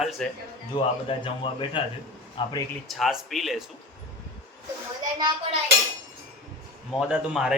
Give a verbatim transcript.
હાલશે. જો આ બધા જમવા બેઠા છે, આપણે એકલી છાશ પી લેશું. મોદા તું મારે